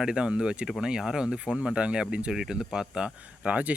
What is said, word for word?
முன்னாடி தான் வந்து வச்சுட்டு போனேன். யாரோ வந்து ஃபோன் பண்ணுறாங்களே அப்படின்னு சொல்லிட்டு வந்து பார்த்தா ராஜேஷ்